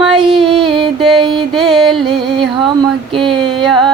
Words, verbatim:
माई दे देली हमके